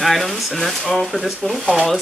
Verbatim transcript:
items, and that's all for this little haul.